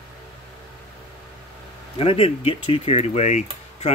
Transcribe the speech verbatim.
And I didn't get too carried away